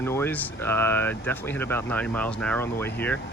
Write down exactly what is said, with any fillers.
Noise, uh, definitely hit about ninety miles an hour on the way here.